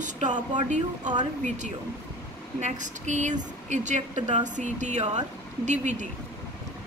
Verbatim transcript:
stop audio or video. Next key is eject the C D or D V D.